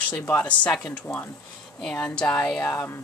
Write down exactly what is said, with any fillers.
actually bought a second one, and I um,